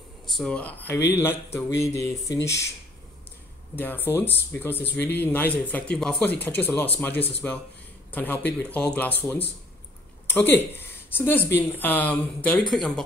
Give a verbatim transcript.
So I really like the way they finish their phones, because it's really nice and reflective, but of course it catches a lot of smudges as well. Can't help it with all glass phones. Okay, so that's been um, very quick unboxing.